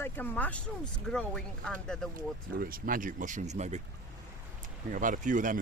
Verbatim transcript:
Like a mushrooms growing under the water. It's magic mushrooms, maybe. I think I've had a few of them.